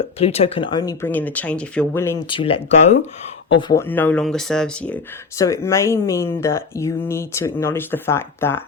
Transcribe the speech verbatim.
But Pluto can only bring in the change if you're willing to let go of what no longer serves you. So it may mean that you need to acknowledge the fact that